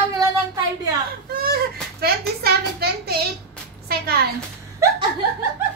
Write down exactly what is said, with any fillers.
Wala lang time niya. twenty-seven, twenty-eight seconds.